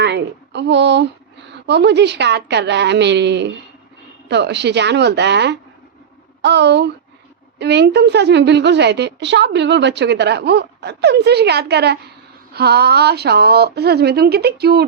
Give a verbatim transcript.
वो वो मुझे शिकायत कर रहा है मेरी। तो शिजान बोलता है ओ विंग तुम सच में बिल्कुल सही थे, शॉप बिल्कुल बच्चों की तरह, वो तुमसे शिकायत कर रहा है। हाँ शॉप सच में तुम कितने क्यूट